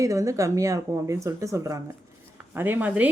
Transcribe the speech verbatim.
இது வந்து கம்மியாக இருக்கும் அப்படின்னு சொல்லிட்டு சொல்கிறாங்க. அதே மாதிரி